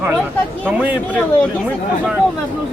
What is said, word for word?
То мы, мы, мы